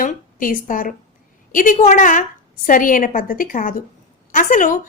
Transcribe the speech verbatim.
తీస్తారు. ఇది కూడా సరి అయిన పద్ధతి కాదు. అసలు